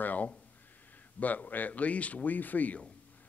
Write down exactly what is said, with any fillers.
but at least we feel